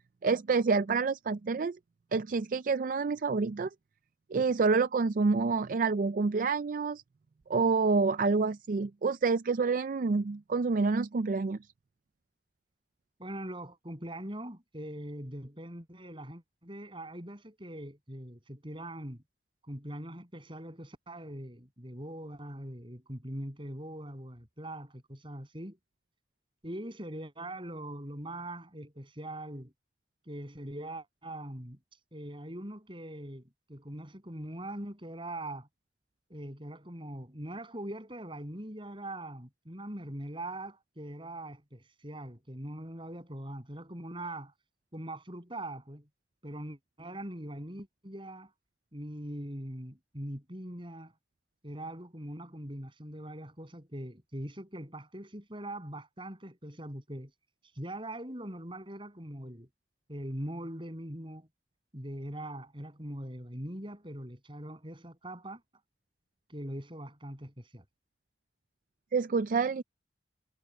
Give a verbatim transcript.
especial para los pasteles. El cheesecake es uno de mis favoritos y solo lo consumo en algún cumpleaños o algo así. ¿Ustedes qué suelen consumir en los cumpleaños? Bueno, en los cumpleaños eh, depende de la gente. Ah, Hay veces que eh, se tiran cumpleaños especiales, tú sabes, de, de boda, de, de cumplimiento de boda, boda de plata y cosas así. Y sería lo, lo más especial, que sería, am, eh, hay uno que, que comí hace como un año que era, eh, que era como, no era cubierto de vainilla, era una mermelada que era especial, que no lo había probado antes, era como una, como afrutada, pues, pero no era ni vainilla, ni, ni piña, era algo como una combinación de varias cosas que, que hizo que el pastel sí fuera bastante especial, porque ya de ahí lo normal era como el, el molde mismo, de, era, era como de vainilla, pero le echaron esa capa que lo hizo bastante especial. Se escucha delicioso.